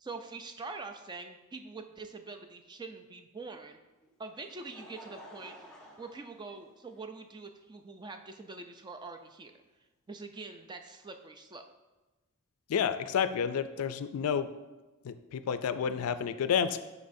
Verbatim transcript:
So if we start off saying people with disabilities shouldn't be born, eventually you get to the point where people go, so what do we do with people who have disabilities who are already here? Because again, that's slippery slope. Yeah, exactly. And there, there's no people like that wouldn't have any good answer.